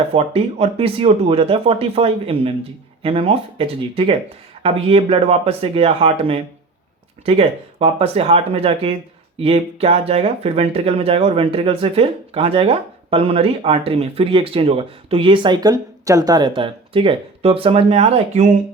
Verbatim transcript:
है चालीस और पी सी ओ टू हो जाता है पैंतालीस M M G M M of H G, ठीक है। अब ये ब्लड वापस से गया हार्ट में, ठीक है, वापस से हार्ट में जाके ये क्या जाएगा, फिर वेंट्रिकल में जाएगा और वेंट्रिकल से फिर कहाँ जाएगा, पल्मोनरी आर्टरी में, फिर ये एक्सचेंज होगा। तो ये साइकिल चलता रहता है, ठीक है। तो अब समझ में आ रहा है क्यों